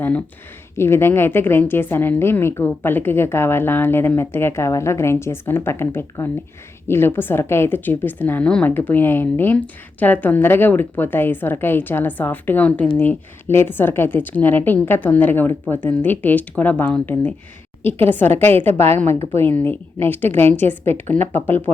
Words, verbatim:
ఈ విధంగా అయితే గ్రైండ్ చేశానండి. మీకు పలుకుగా కావాలా లేదా మెత్తగా కావాలో గ్రైండ్ చేసుకొని పక్కన పెట్టుకోండి. ఈలోపు సొరకాయ అయితే చూపిస్తున్నాను. మగ్గిపోయాయండి. చాలా తొందరగా ఉడికిపోతాయి. సొరకాయ చాలా సాఫ్ట్గా ఉంటుంది. లేత సొరకాయ తెచ్చుకున్నారంటే ఇంకా తొందరగా ఉడికిపోతుంది. టేస్ట్ కూడా బాగుంటుంది. ఇక్కడ సొరకాయ అయితే బాగా మగ్గిపోయింది. నెక్స్ట్ గ్రైండ్ చేసి పెట్టుకున్న పప్పుల